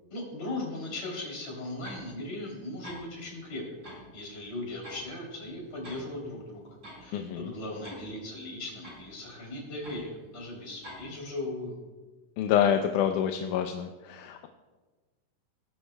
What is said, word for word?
Ну, дружба, начавшаяся в онлайн-игре, может быть очень крепкой, если люди общаются и поддерживают друг друга. Тут Мгм. главное делиться личным и сохранять доверие, даже без встреч вживую. Да, это правда очень важно.